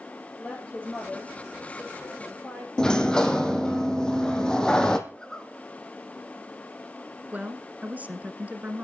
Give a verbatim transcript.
left his mother and five... Well, I was sent up into Vermont.